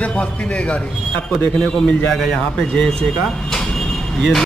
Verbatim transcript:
फंसती नहीं गाड़ी। आपको देखने को मिल जाएगा यहाँ पे जे एस ए का ये